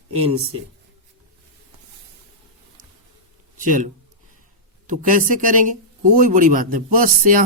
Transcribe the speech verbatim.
N से। चलो तो कैसे करेंगे, कोई बड़ी बात नहीं, बस यहाँ